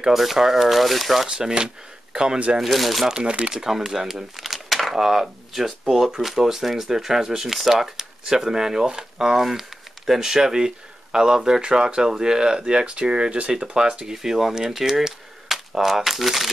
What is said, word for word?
Other car or other trucks, I mean, Cummins engine, there's nothing that beats a Cummins engine. Uh, just bulletproof those things. Their transmission stock, except for the manual. Um, then Chevy, I love their trucks. I love the uh, the exterior. I just hate the plasticky feel on the interior. Uh, so this is